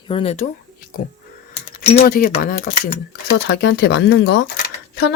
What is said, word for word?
이런 애도 있고 종류가 되게 많아요. 깍지는. 그래서 자기한테 맞는 거